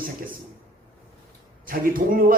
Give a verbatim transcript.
시작했습니다. 자기 동료가